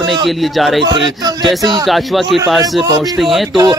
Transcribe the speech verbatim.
के लिए जा रहे थे। जैसे ही काचवा के पास पहुंचते हैं तो